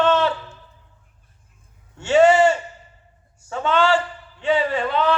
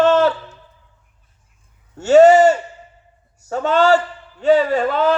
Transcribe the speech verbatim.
ये समाज, ये व्यवहार